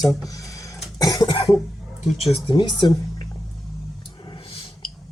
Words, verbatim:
Тут чисте місце.